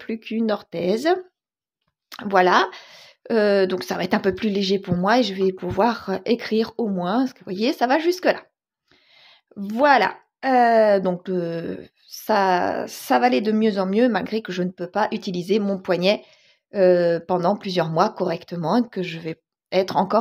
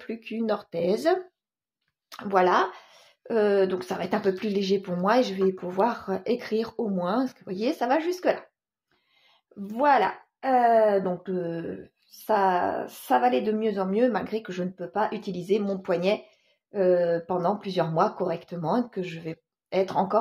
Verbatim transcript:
plus qu'une orthèse. Voilà. Euh, donc ça va être un peu plus léger pour moi et je vais pouvoir écrire au moins. Parce que vous voyez, ça va jusque là. Voilà. Euh, donc euh, ça, ça va aller de mieux en mieux malgré que je ne peux pas utiliser mon poignet euh, pendant plusieurs mois correctement et que je vais être encore